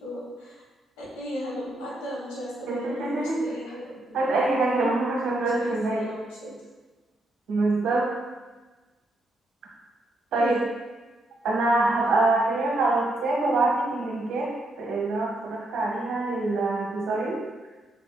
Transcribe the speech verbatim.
تفتكري هل أي حاجة ممكن حصلت لك في الماضي؟ بالظبط. طيب أنا هبقى أكلمك على الواتساب وأبعتلك اللينكات اللي أنا اتفرجت عليها للديزاين